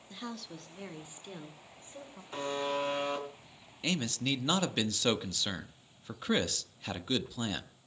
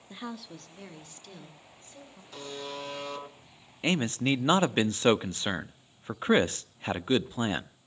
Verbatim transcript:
The house was very still. Amos need not have been so concerned, for Chris had a good plan.